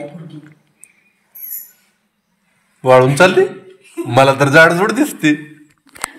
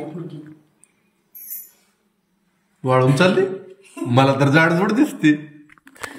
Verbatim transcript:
वाळून चालली, मला तर जाड जोड दिसते.